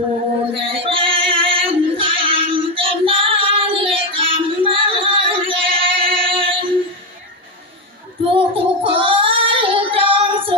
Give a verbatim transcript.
ทุกทุกคน